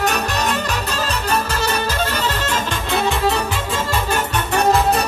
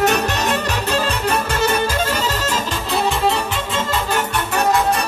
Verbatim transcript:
(no speech)